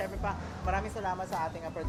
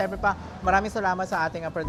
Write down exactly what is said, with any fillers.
Siyempre pa, maraming salamat sa ating